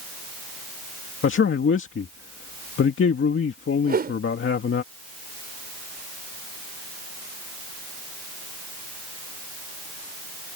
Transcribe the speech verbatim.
I tried whiskey, but it gave relief only for about half an hour.